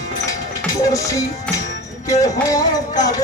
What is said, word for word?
বসি কেহ কার